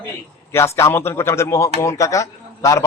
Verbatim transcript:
কে আজকে আমন্ত্রণ করছে আমাদের মোহন কাকা। তার